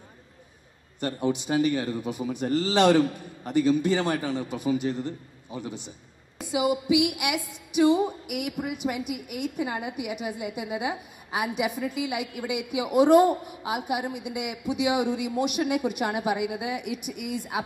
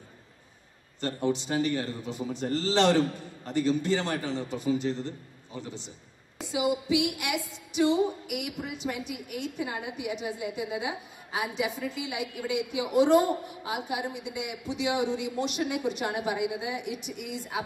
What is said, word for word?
Sir outstanding ആയിരുന്നു performance. എല്ലാവരും അതിഗംഭീരമായിട്ടാണ് perform ചെയ്തത്. All the best. So P S two April twenty-eighth നാണ് തിയേറ്റേഴ്സിൽ എത്തുന്നത്. ആൻഡ് ഡെഫിനറ്റ്ലി ലൈക്ക് ഇവിടെ എത്തിയ ഓരോ ആൾക്കാരും ഇതിന്റെ പുതിയ ഒരു ഇമോഷനെ കുറിച്ചാണ് പറയുന്നത്. It is